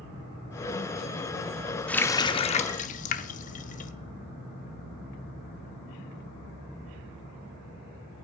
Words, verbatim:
(no speech)